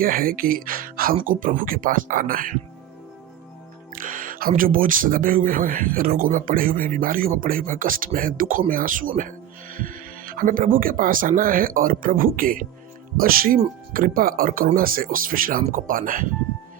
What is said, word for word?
यह है कि हमको प्रभु के पास आना है। हम जो बोझ से दबे हुए हैं, रोगों में पड़े हुए हैं, बीमारियों में पड़े हुए हैं, कष्ट में हैं, दुखों में, आंसुओं में हैं, हमें प्रभु के पास आना है और प्रभु के असीम कृपा और करुणा से उस विश्राम को पाना है।